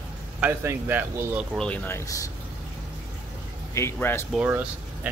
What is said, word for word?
I think that will look really nice. Eight rasboras